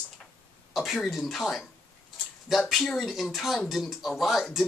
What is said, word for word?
a period in time. That period in time didn't arrive, didn't